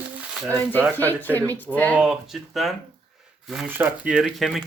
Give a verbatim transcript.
Evet, önceki kemikti. Oh, cidden yumuşak, diğeri kemik.